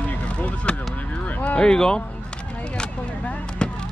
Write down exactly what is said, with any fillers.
You can pull the trigger whenever you're ready. Well, there you go. Now you gotta pull it back.